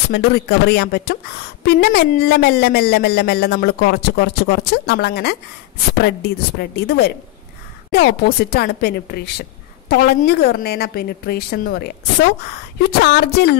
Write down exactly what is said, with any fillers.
Recover ചെയ്യാൻ പറ്റും. പിന്നെ മെല്ലെ മെല്ലെ മെല്ലെ മെല്ലെ മെല്ലെ നമ്മൾ കുറച്ച് കുറച്ച് കുറച്ച് നമ്മളങ്ങനെ സ്പ്രെഡ് ചെയ്ത് സ്പ്രെഡ് ചെയ്ത് വരും. ഇതിൻ്റെ ഓപ്പോസിറ്റാണ് പെനിട്രേഷൻ. തുളഞ്ഞു കയറുന്നതിനാ പെനിട്രേഷൻ എന്ന് പറയുക. So you charge A